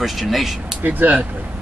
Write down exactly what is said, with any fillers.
Christian nation. Exactly.